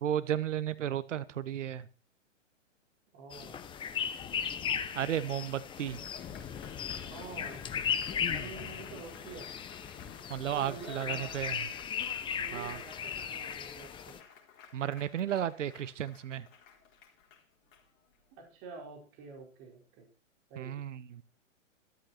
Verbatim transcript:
वो जन्म लेने पे रोता थोड़ी है। अरे मोमबत्ती मतलब आग लगाने पे, हाँ मरने पे नहीं लगाते क्रिश्चियंस में। अच्छा ओके ओके ओके। हम्म